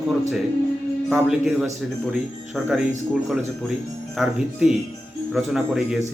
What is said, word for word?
খরচে পাবলিক ইউনিভার্সিটিতে পড়ি, সরকারি স্কুল কলেজে পড়ি, তার ভিত্তি রচনা করে গিয়েছি।